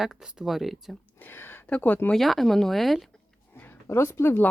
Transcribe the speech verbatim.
ефект створюється. Так от, моя Еммануель розпливла.